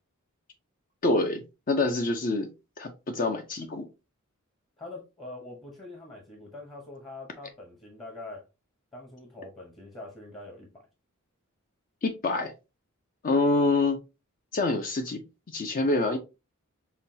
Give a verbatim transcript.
对，那但是就是他不知道买几股。他的呃，我不确定他买几股，但他说他他本金大概当初投本金下去应该有一百。一百，嗯，这样有十几几千倍吗？